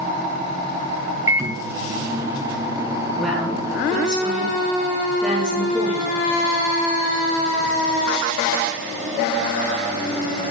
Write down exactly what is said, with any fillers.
Well, that's fine. There's the point.